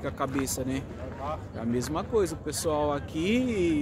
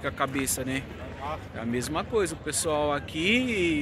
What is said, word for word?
a cabeça, né? É a mesma coisa, o pessoal aqui